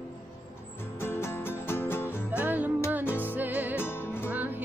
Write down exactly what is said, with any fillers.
Al amanecer